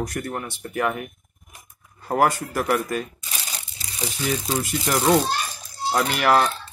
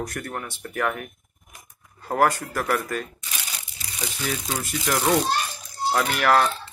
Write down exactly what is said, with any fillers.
औषधी वनस्पती आहे, हवा शुद्ध करते. अशी तुळशीचं रोप आम्ही या